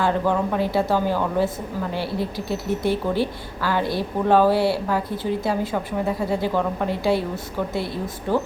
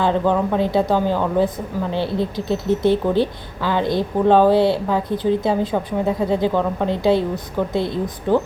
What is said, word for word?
আর গরম পানিটা তো আমি অলওয়েজ মানে ইলেকট্রিক কেটলিতেই করি। আর এই পোলাওয়ে বা খিচুড়িতে আমি সবসময় দেখা যায় যে গরম পানিটা ইউজ করতে ইউজ টু।